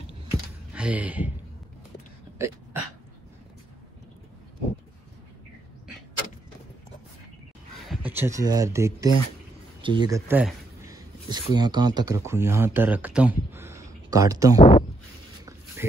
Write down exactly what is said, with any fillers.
Hey. Hey. Ah. अच्छा तो यार देखते हैं जो ये गत्ता है इसको यहाँ कहाँ तक रखूँ, यहाँ तक रखता हूँ, काटता हूँ।